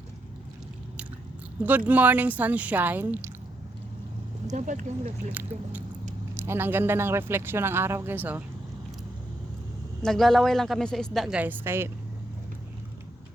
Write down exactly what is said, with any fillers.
Good morning, sunshine. Dapat yung reflection. And ang ganda ng reflection ng araw, guys, oh. Naglalaway lang kami sa isda, guys. Kaya